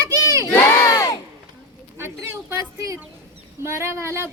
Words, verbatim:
અત્રે ઉપસ્થિત મારા વાલા